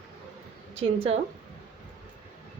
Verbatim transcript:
चिंच,